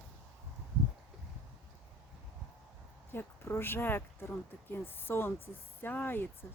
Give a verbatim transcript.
Як прожектором таким сонце сяє, це